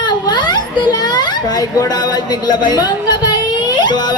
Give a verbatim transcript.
आवाज दिला काय गोड आवाज निघला बाई मंगाबाई तो